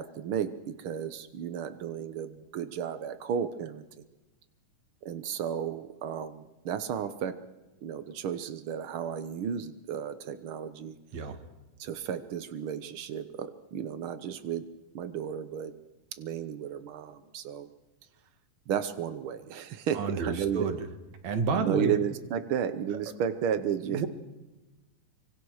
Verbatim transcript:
have to make because you're not doing a good job at co-parenting. And so um, that's how affect, you know, the choices that how I use uh, technology yeah. to affect this relationship, uh, you know, not just with my daughter, but mainly with her mom. So that's one way. Understood. And by the way, you didn't expect that. You didn't expect that, did you?